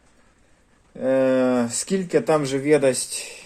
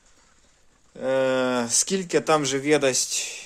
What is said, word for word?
Скільки там же віддасть